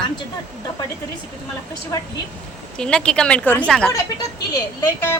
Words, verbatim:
आमची धपाट्याची रेसिपी तुम्हाला कशी वाटली ती नक्की कमेंट करून सांगा. थोड्या पिठात केली, लय काय